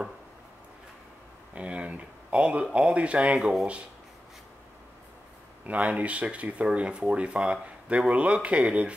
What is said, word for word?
And all the all these angles, ninety, sixty, thirty, and forty-five, they were located